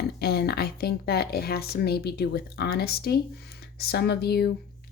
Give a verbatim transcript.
And I think that it has to maybe do with honesty. Some of you